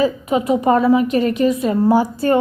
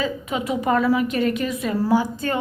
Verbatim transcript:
toparlamak gerekirse maddi